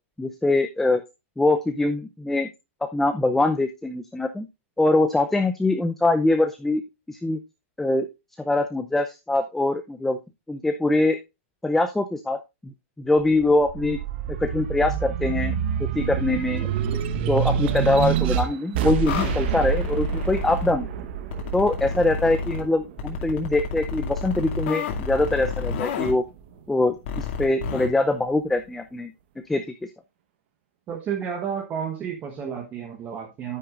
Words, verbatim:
जिससे अ, वो क्योंकि उन्हें अपना भगवान देखते हैं उस समय पे और वो चाहते हैं कि उनका ये वर्ष भी इसी अ, सकारात्मक ऊर्जा के साथ और मतलब उनके पूरे प्रयासों के साथ, जो भी वो अपनी कठिन प्रयास करते हैं खेती करने में, तो अपनी पैदावार को बढ़ाने में, वो यूँ ही चलता रहे और उसमें कोई आपदा ना आए। तो ऐसा रहता है कि मतलब हम तो यूँ देखते हैं कि बसंत ऋतु में ज़्यादातर ऐसा रहता है कि वो वो इस पे थोड़े ज़्यादा भावुक रहते हैं अपने खेती के साथ। सबसे ज़्यादा कौन-सी फसल आती है मतलब आपके यहाँ?